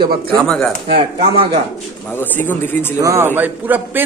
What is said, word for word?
কামাগা হ্যাঁ কামাগা মাগো সিগুন দি পেন্সিল ভাই পুরা